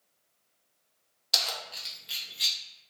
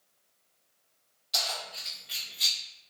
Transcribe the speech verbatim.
(no speech)